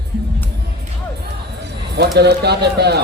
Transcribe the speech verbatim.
วันเจริญการได้แต้ม